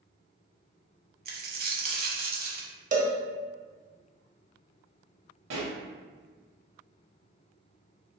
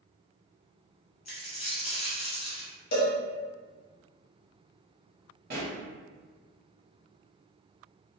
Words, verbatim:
(no speech)